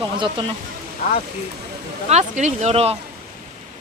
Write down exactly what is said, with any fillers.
Non so, no. Ah sì. Ah, scrivilo.